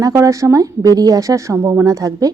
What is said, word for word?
রান্না করার সময় বেরিয়ে আসার সম্ভাবনা থাকবে।